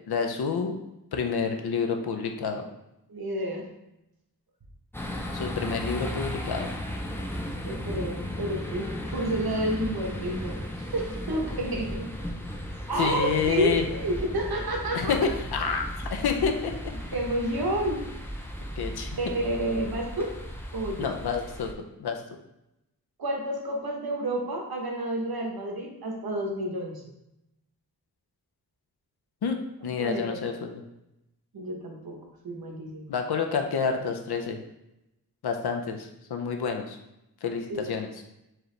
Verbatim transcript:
de su primer libro publicado. Ni idea. Su primer libro publicado. Por la del okay. Sí. ¡Qué emoción! ¡Qué chévere! ¿Vas tú? ¿O no, vas tú, vas tú. ¿Cuántas Copas de Europa ha ganado el Real Madrid hasta dos mil once? ¿Mm? Ni idea, yo no sé de fútbol. Yo tampoco, soy malísimo. Va a colocar que hartos, trece. Bastantes, son muy buenos. Felicitaciones.